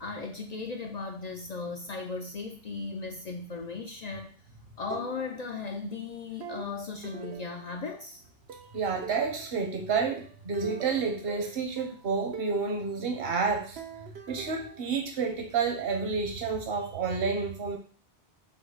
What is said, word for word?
are educated about this uh, cyber safety, misinformation, or the healthy uh, social media habits? Yeah, that's critical. Digital literacy should go beyond using apps. It should teach critical evaluations of online information